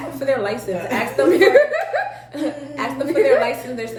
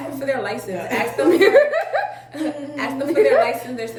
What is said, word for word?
for their license. Ask them, ask them for their license.